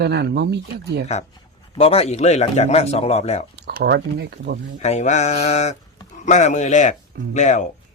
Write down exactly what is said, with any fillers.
ตอนนั้นบ่มีจักเดียวครับบ่มาอีกเลยหลังจากมาสองรอบแล้วขอจังได๋ก็บ่ให้ให้ว่ามามือแรกแล้ว